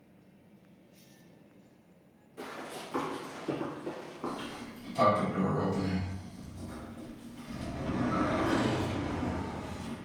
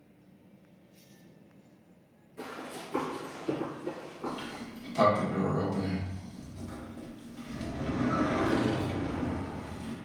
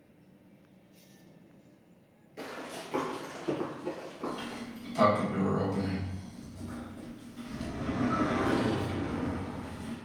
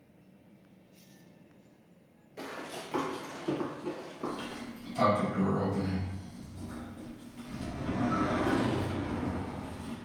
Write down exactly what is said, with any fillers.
Pocket door opening.